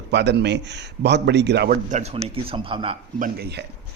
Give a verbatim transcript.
उत्पादन में बहुत बड़ी गिरावट दर्ज होने की संभावना बन गई है।